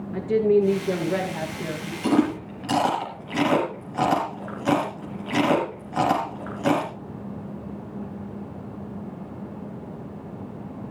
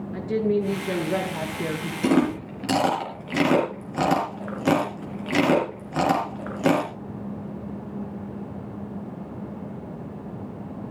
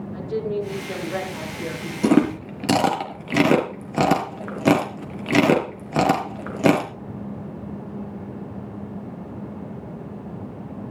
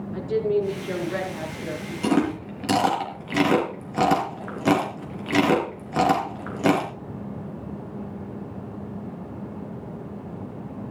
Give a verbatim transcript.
I did mean to get red hat here.